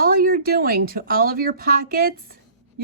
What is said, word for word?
all you're doing to all of your pockets,